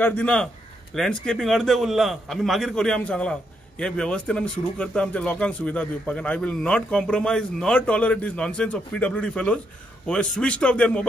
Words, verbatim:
दिना लँडस्केपींग अर्दे उरलां आमी मागीर करुया आमी सांगलां हे वेवस्थेन आमी सुरू करता आमच्या लोकांक सुविधा दिवपाक I will not compromise not tolerate this nonsense of PWD fellows who have switched of their mobile